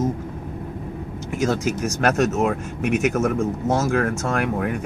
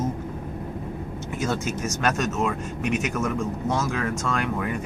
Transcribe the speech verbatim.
you know, take this method, or maybe take a little bit longer in time or anything.